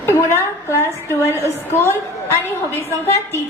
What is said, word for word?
मुरा class twelve school आणि hobby संख्या तीन